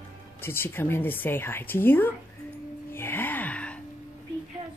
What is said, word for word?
Did she come in to say hi to you? Yeah. Because